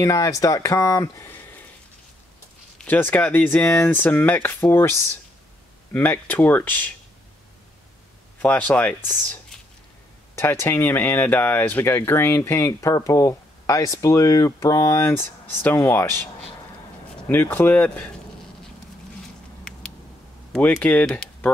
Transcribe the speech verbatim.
knives dot com. Just got these in, some Mech Force Mech Torch flashlights. Titanium anodized. We got green, pink, purple, ice blue, bronze, stonewash. New clip. Wicked.